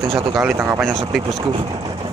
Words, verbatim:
satu kali tangkapannya sepi bosku.